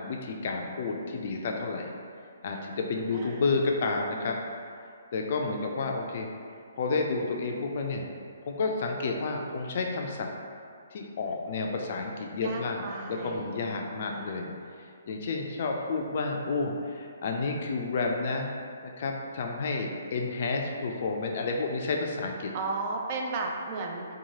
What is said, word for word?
วิธีการพูดที่ดีสักเท่าไรอาถึงจะเป็นยูทูบเบอร์ก็ตามนะครับแต่ก็เหมือนกับว่าโอเคพอได้ดูตัวเองปุ๊บแล้วเนี่ยผมก็สังเกตว่าผมใช้คำศัพท์ที่ออกแนวภาษาอังกฤษเยอะมากยากไปแล้วก็มันยากมากค่ะเลยอย่างเช่นชอบพูดว่าโอ้อันนี้คือ RAM นะนะครับทำให้ enhance performance อะไรพวกนี้ใช้ภาษาอังกฤษ อ๋อเป็นแบบเหมือน